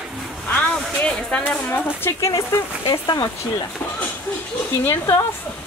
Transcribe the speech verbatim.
Ah, ok, están hermosas. Chequen este, esta mochila. quinientos